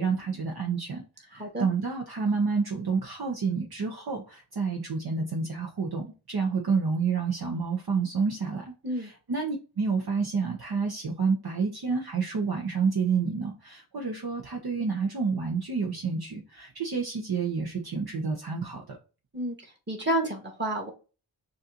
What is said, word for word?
让他觉得安全。好的。等到他慢慢主动靠近你之后，再逐渐地增加互动，这样会更容易让小猫放松下来。嗯。那你有没有发现啊，它喜欢白天还是晚上接近你呢？或者说它对于哪种玩具有兴趣？这些细节也是挺值得参考的。嗯，你这样讲的话，我